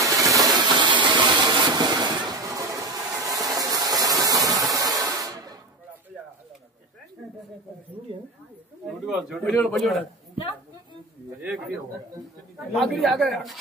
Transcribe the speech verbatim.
झूठ बोल झूठ बोल एक आ गया